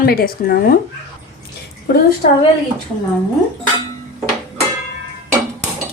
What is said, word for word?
పెట్టేసుకున్నాము. ఇప్పుడు స్టవ్ వెలిగించుకున్నాము.